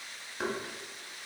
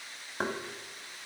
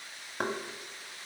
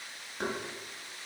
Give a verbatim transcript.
(no speech)